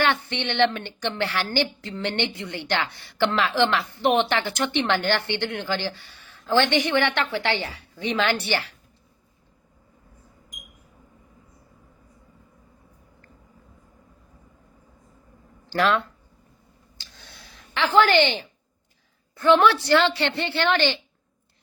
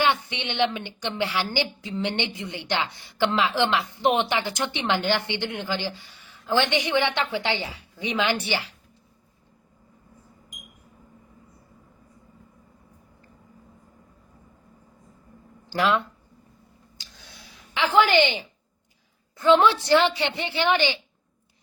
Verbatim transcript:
Thila Kamehane manipulator, Kama Irma, thought that a choti man, and I see the Nicodia. When they hear that talk with Aya, Rimandia. No? Akone promote your cafe cannot.